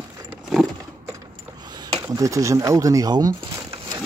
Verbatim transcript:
Want dit is een elderly home.